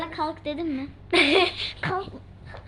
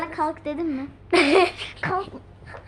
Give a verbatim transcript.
Kalk dedim mi? Kalk.